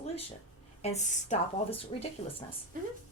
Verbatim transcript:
solution and stop all this ridiculousness. Mm-hmm.